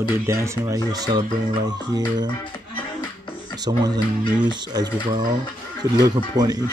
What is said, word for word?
They're dancing right here, celebrating right here. Someone's in the news as well. So look important.